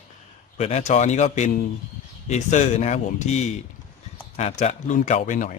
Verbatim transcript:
เปิดหน้าจอนี้ก็เป็น Acer นะครับผมที่อาจจะรุ่นเก่าไปหน่อย